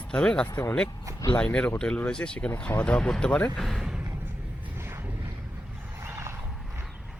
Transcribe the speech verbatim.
তবে রাস্তায় অনেক লাইনের হোটেল রয়েছে, সেখানে খাওয়া দাওয়া করতে পারে।